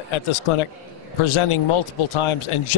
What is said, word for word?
at this clinic, presenting multiple times and